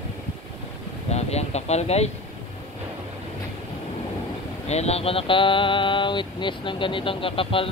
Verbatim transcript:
Grabe ang kapal guys. Ngayon lang ako naka-witness ng ganitong kakapal